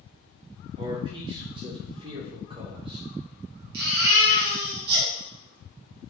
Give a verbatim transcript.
Our peace was at a fearful cost.